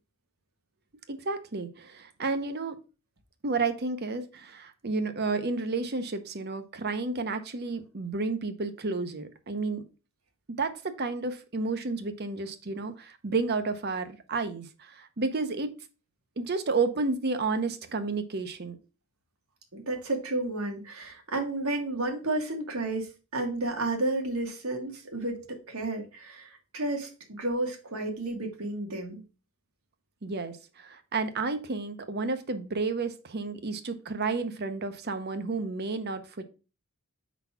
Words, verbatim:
Exactly. And you know, what I think is, you know, uh, in relationships, you know, crying can actually bring people closer. I mean, that's the kind of emotions we can just, you know, bring out of our eyes, because it's it just opens the honest communication. That's a true one. And when one person cries and the other listens with care, trust grows quietly between them. Yes. And I think one of the bravest thing is to cry in front of someone who may not fit,